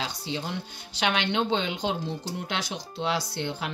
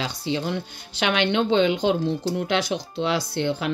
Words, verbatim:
রাখছি এখন সামান্য বয়েল করমু কোনোটা শক্ত আছে ওখানে